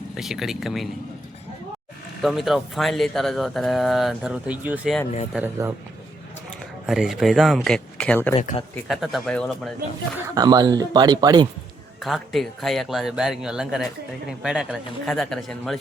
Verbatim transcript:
પછી ઘડીક કમીને. તો મિત્રો ફાઇનલી તારે જો તારે ધરું થઈ ગયું છે ને તારે જો હરેશભાઈ તો આમ કંઈક ખ્યાલ કરે ખાકટી ખાતા હતા ભાઈ. ઓલો પણ આમાં પાડી પાડી ખાકટી ખાઈ એકલા છે બહાર ગયો લંગર પડ્યા કરે છે ખાધા કરે છે.